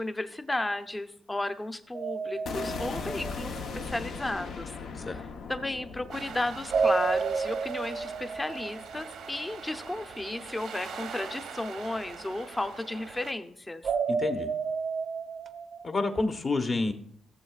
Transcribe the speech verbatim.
universidades, órgãos públicos ou veículos especializados. Certo. Também procure dados claros e opiniões de especialistas e desconfie se houver contradições ou falta de referências. Entendi. Agora, quando surgem